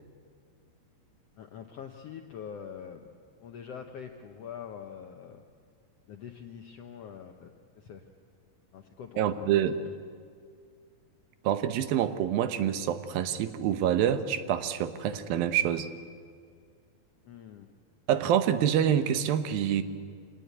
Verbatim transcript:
un, un principe. Euh, bon, déjà, après, il faut voir euh, la définition. Euh, que c'est enfin, c'est quoi pour Et on toi un principe? peut... Bah, en fait, justement, pour moi, tu me sors principe ou valeur, tu pars sur presque la même chose. Hmm. Après, en fait, déjà, il y a une question qui,